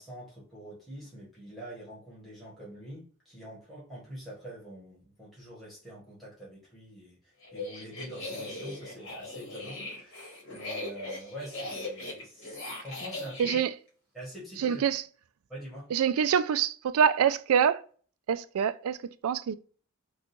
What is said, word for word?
centre pour autisme, et puis là il rencontre des gens comme lui qui en, en plus après vont, vont toujours rester en contact avec lui et, et vont l'aider dans ses missions. Ça c'est assez étonnant. Euh, ouais, c'est, c'est, franchement c'est un film j'ai, assez psychologique. J'ai une, question, ouais, dis-moi. J'ai une question pour, pour toi. Est-ce que, est-ce que, est-ce que tu penses que